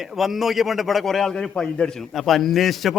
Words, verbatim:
വന്ന് നോക്കിയപ്പോൾ ഇവിടെ കുറേ ആൾക്കാർ പൈൻ്റ് അടിച്ചു. അപ്പോൾ അന്വേഷിച്ചപ്പോൾ